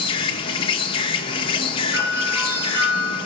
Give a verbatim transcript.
(no speech)